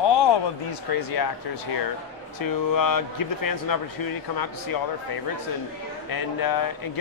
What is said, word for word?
all of these crazy actors here to uh, give the fans an opportunity to come out to see all their favorites and and uh, and get